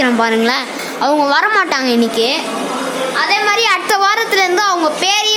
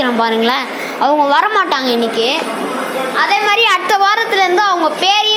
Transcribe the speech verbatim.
பாருங்களேன், அவங்க வரமாட்டாங்க இன்னைக்கு. அதே மாதிரி அடுத்த வாரத்துலேருந்து அவங்க பேரையும்